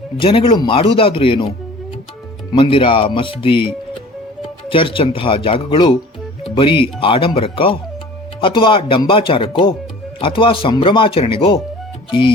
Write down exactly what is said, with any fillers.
ಜನಗಳು ಮಾಡುವುದಾದ್ರೂ ಏನು? ಮಂದಿರ, ಮಸೀದಿ, ಚರ್ಚ್ ಅಂತಹ ಜಾಗಗಳು ಬರೀ ಆಡಂಬರಕ್ಕೋ ಅಥವಾ ಡಂಬಾಚಾರಕ್ಕೋ ಅಥವಾ ಸಂಭ್ರಮಾಚರಣೆಗೋ ಈ